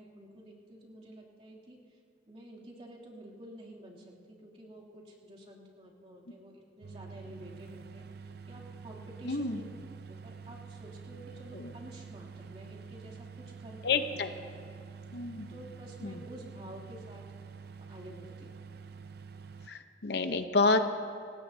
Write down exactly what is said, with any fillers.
उनको देखती हूँ तो मुझे लगता है कि मैं इनकी तरह तो बिल्कुल नहीं बन सकती, क्योंकि वो कुछ जो संत महात्मा होते हैं वो इतने ज़्यादा एलिवेटेड होते हैं कि आप कंपटीशन हुँ। नहीं कर पाते। पर आप सोचते हो कि चलो अंश मात्र मैं इनके जैसा कुछ कर पाऊँ, एग्ज़ैक्टली। हुँ, तो बस मैं हुँ। उस भाव के साथ आगे बढ़ती हूँ। नहीं, नहीं, बहुत